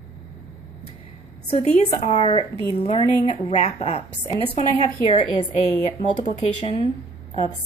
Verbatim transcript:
So these are the learning wrap-ups, and this one I have here is a multiplication of